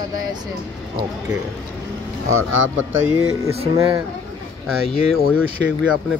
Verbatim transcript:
ज़्यादा ऐसे। ओके, और आप बताइए इसमें ये ओयो शेक भी आपने